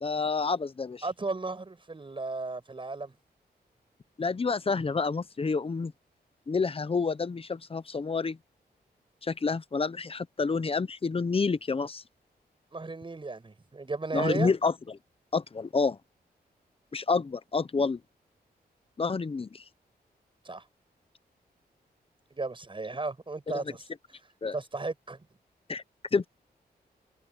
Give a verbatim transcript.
ده عبث ده يا باشا. اطول نهر في في العالم. لا دي بقى سهله بقى، مصر هي امي، نيلها هو دمي، شمسها في سماري، شكلها في ملامحي، حتى لوني قمحي، لون نيلك يا مصر. نهر النيل يعني اجابه نهائيه. نهر النيل اطول اطول اه مش اكبر، اطول. نهر النيل صح، اجابه صحيحه وانت تستحق. كسبت.